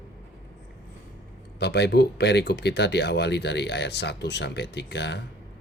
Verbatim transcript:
Bapak Ibu, perikop kita diawali dari ayat satu sampai tiga.